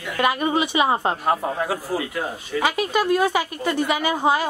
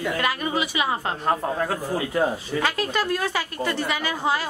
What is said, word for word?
এর আগের গুলো ছিল হাফ হাফ হাফ হাফ এখন ফুল। এক একটা ভিউয়ার্স এক একটা ডিজাইনের হয়,